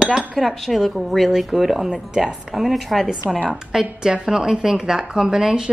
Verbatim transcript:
That could actually look really good on the desk. I'm gonna try this one out. I definitely think that combination